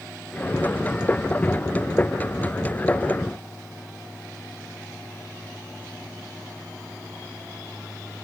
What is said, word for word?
(no speech)